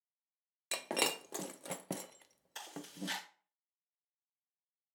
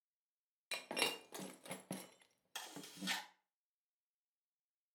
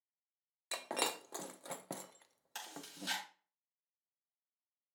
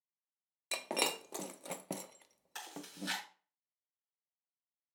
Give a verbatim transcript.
(no speech)